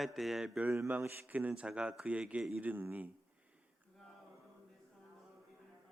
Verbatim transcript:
할 때에 멸망시키는 자가 그에게 이르니